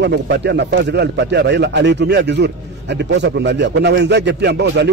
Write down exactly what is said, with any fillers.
Amekupatia nafasi vile alipatia Raila, alitumia vizuri, ndiposa tunalia. Kuna wenzake pia ambao